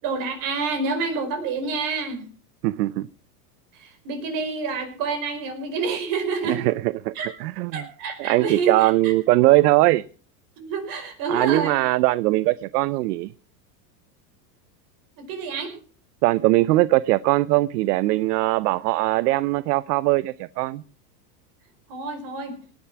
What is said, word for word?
Đồ đạc à, nhớ mang đồ tắm biển nha. Bikini là quen anh thì không bikini. Anh chỉ chọn quần bơi thôi. Đúng À nhưng rồi. mà đoàn của mình có trẻ con không nhỉ? Cái gì anh? Đoàn của mình không biết có trẻ con không thì để mình ờ, bảo họ đem theo phao bơi cho trẻ con. Thôi thôi,